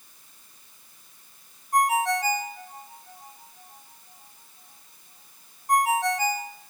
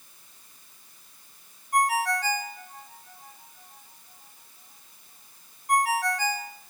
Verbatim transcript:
(no speech)